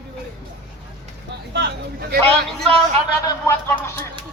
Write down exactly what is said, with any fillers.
Bangsa ada yang buat kondusif.